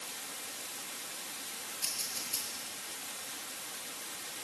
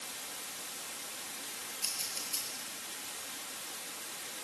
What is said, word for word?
(no speech)